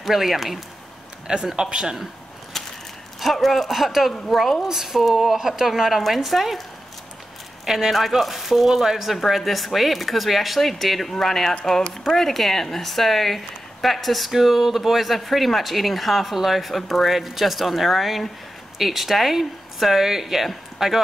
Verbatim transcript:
Really yummy as an option. Hot, ro hot dog rolls for hot dog night on Wednesday. And then I got four loaves of bread this week because we actually did run out of bread again. So back to school, the boys are pretty much eating half a loaf of bread just on their own each day. So yeah, I got